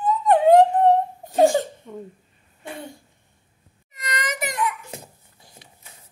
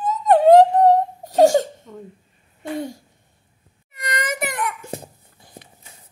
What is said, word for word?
Oi.